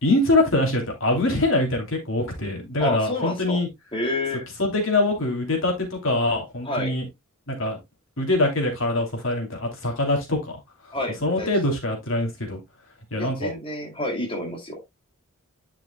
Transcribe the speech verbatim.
インストラクターなしだと危ねえなみたいなの結構多くて、だから本当に基礎的な僕腕立てとかは本当になんか腕だけで体を支えるみたいな、あと逆立ちとか、はい、その程度しかやってないんですけど、いやなんか全然、はい、いいと思いますよ。